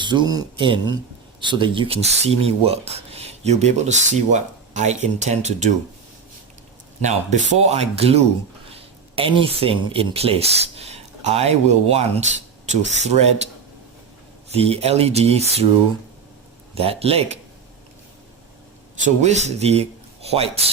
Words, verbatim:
zoom in so that you can see me work. You'll be able to see what I intend to do. Now, before I glue anything in place, I will want to thread the L E D through that leg. So with the white